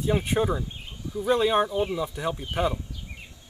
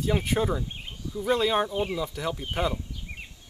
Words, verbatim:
young children who really aren't old enough to help you pedal.